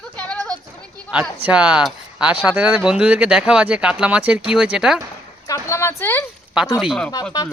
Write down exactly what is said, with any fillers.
আচ্ছা, আর সাথে সাথে বন্ধুদেরকে দেখাও আজকে কাতলা মাছের কি হয়েছে, এটা কাতলা মাছের পাতুরি।